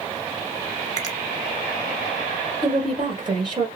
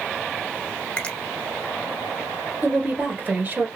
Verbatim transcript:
He will be back very shortly.